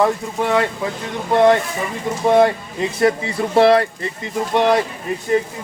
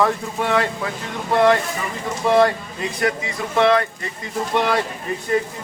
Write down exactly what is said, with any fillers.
बावीस रुपये, पंचवीस रुपये, चोवीस रुपये, एकशे तीस रुपये, एकतीस रुपये, एकशे एकतीस